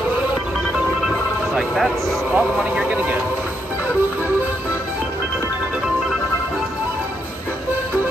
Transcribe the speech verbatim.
It's like, that's all the money you're gonna get.